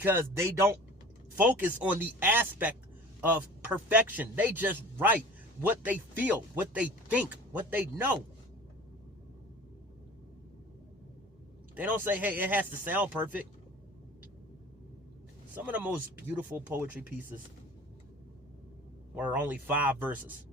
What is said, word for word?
because they don't focus on the aspect of perfection. They just write what they feel, what they think, what they know. They don't say, hey, it has to sound perfect. Some of the most beautiful poetry pieces were only five verses.